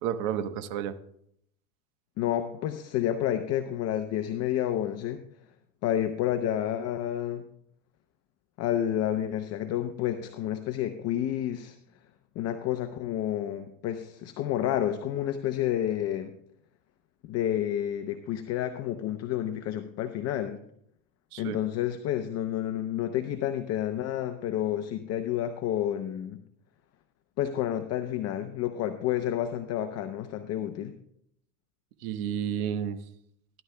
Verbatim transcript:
Pero claro, le toca estar allá. No, pues sería por ahí que como las diez y media o once para ir por allá a, a la universidad que tengo pues como una especie de quiz, una cosa como, pues es como raro, es como una especie de, de, de quiz que da como puntos de bonificación para el final. Sí. Entonces, pues no, no, no, no no te quita ni te da nada, pero sí te ayuda con, pues con la nota del final, lo cual puede ser bastante bacano, bastante útil. Y